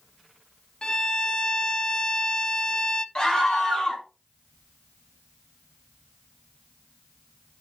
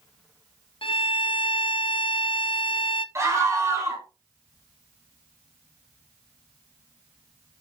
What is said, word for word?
(no speech)